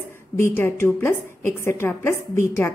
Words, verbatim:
beta two plus et cetera plus beta